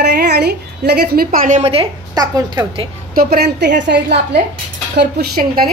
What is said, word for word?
आहे आणि लगेच मी पाण्यामध्ये टाकून ठेवते. तोपर्यंत ह्या साईडला आपले खरपूस शेंगदाणे